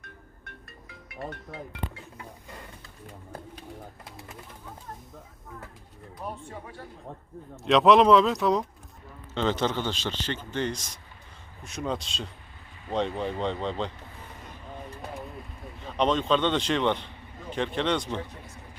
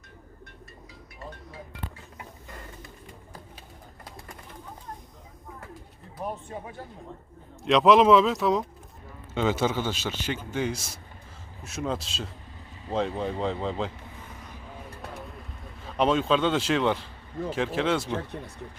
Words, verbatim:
altı ay dışında House yapacak mı? Yapalım abi, tamam. Evet arkadaşlar, çekimdeyiz. Kuşun atışı. Vay vay vay vay vay. Ama yukarıda da şey var. Yok, kerkenez mi? Kerkenez, kerkenez.